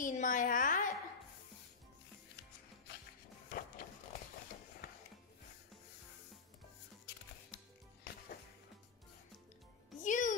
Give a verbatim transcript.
Seen my hat? You